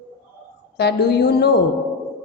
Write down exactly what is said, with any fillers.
So do you know